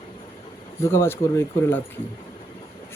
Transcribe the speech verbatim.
ধোঁকাবাজ করবে করে লাভ কি?